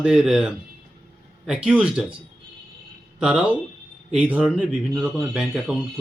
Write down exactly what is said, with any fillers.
আমাদের অ্যাকিউজড আছে তারাও এই ধরনের বিভিন্ন রকমের ব্যাঙ্ক অ্যাকাউন্ট